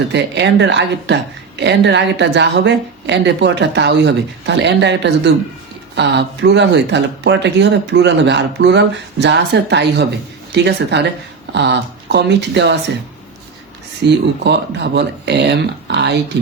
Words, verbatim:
And এর আগেরটা and এর আগেরটা যা হবে এন্ড এর পরেরটা তাই হবে। তাহলে এন্ড এর আগেরটা যদি প্লুরাল হয় তাহলে পরেরটা কি হবে? প্লুরাল হবে। আর প্লুরাল যা আছে তাই হবে। ঠিক আছে, তাহলে কমিট দেওয়া আছে, সি উ ক ডাবল এম আই টি